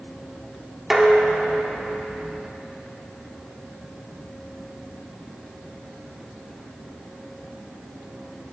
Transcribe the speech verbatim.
(no speech)